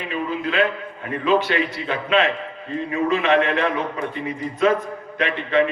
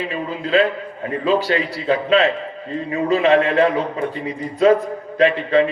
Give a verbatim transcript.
निवडून दिलंय आणि लोकशाहीची घटना आहे ही निवडून आलेल्या लोकप्रतिनिधींचंच त्या ठिकाणी